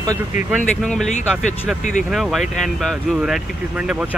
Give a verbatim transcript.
पर जो ट्रीटमेंट देखने को मिलेगी काफ़ी अच्छी लगती है देखने में। व्हाइट एंड जो रेड की ट्रीटमेंट है बहुत